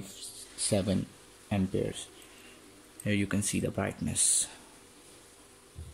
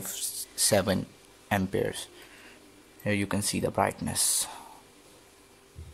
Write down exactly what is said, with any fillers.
seven amperes. Here you can see the brightness.